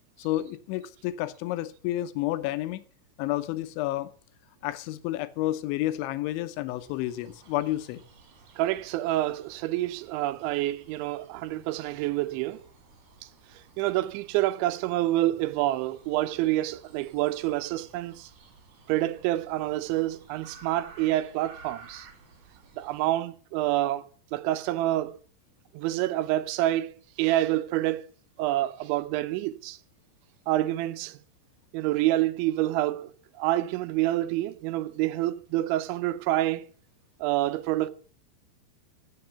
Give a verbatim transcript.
So it makes the customer experience more dynamic and also this uh, accessible across various languages and also regions. What do you say? Correct, uh, Sadish. Uh, I you know one hundred percent agree with you. You know the future of customer will evolve virtually as like virtual assistants, predictive analysis, and smart A I platforms. The amount uh, the customer visit a website, A I will predict uh, about their needs. Arguments, you know, reality will help. Argument reality, you know, they help the customer to try uh, the product